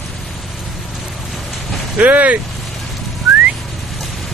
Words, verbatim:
Hey!